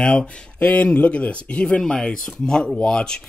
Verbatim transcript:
Now, and look at this, even my smartwatch